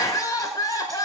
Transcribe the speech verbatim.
(no speech)